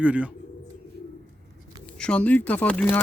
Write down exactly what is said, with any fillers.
görüyor. Şu anda ilk defa dünya